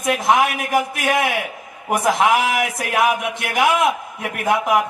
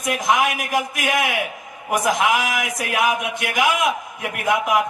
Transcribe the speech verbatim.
से एक हाय निकलती है, उस हाय से याद रखिएगा ये विधाता